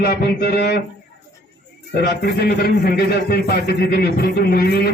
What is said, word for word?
आपण तर रात्रीच्या मित्रांची संख्या जास्त आहे, पहाटेची ते परंतु मोहिनी